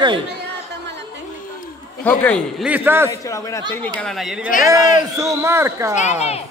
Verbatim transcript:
Okay. Ok, ¿listas? Ha hecho la buena técnica la Nayeli. ¡En su marca!